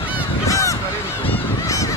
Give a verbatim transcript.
(no speech)